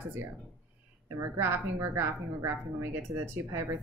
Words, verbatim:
to zero. Then we're graphing, we're graphing, we're graphing. When we get to the two pi over